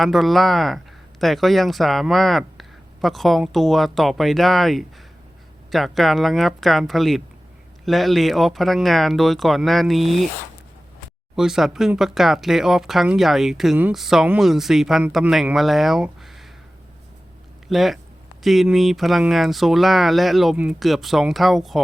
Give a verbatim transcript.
ล้านดอลลาร์แต่ก็ยังสามารถประคองตัวต่อไปได้จากการระงับการผลิตและเลย์ออฟพนักงานโดยก่อนหน้านี้บริษัทเพิ่งประกาศเลย์ออฟครั้งใหญ่ถึง สองหมื่นสี่พัน ตำแหน่งมาแล้วและจีนมีพลังงานโซล่าร์และลมเกือบสองเท่าของ